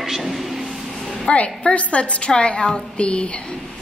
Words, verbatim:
All right, first let's try out the